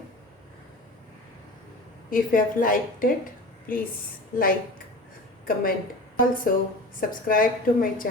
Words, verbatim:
If you have liked it, please like, comment. Also, subscribe to my channel.